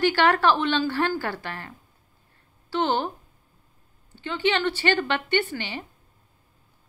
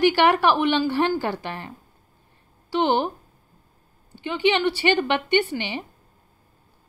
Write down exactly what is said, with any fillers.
अधिकार का उल्लंघन करता है। तो क्योंकि अनुच्छेद बत्तीस ने